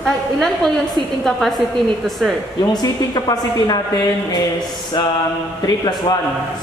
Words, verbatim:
Ay, ilan po yung seating capacity nito, sir? Yung seating capacity natin is um, three plus one.